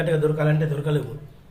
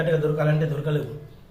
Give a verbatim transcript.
దొరకాలంటే దొరకలేవు.